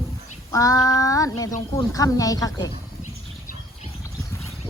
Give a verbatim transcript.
ว้าแม่ทองคูณค่ำไงคักเด็ก